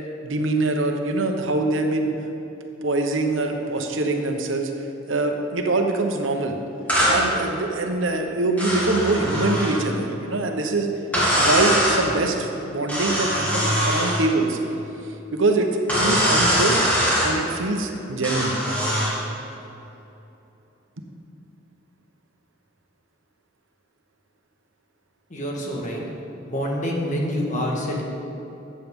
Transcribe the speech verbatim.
demeanor, or you know how they have been poising or posturing themselves, uh, it all becomes normal, and, and uh, you, you become more human to each other, you know, and this is why it's the best bonding that happens among tables, because it feels natural and it feels genuine. You are so right. Bonding when you are sitting